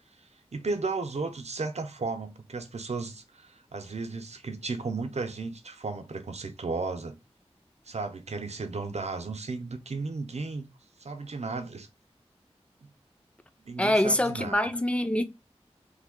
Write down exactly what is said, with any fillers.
E perdoar os outros de certa forma, porque as pessoas às vezes criticam muita gente de forma preconceituosa, sabe? Querem ser dono da razão, sendo que ninguém sabe de nada. Ninguém É, isso sabe é o de que nada. mais me, me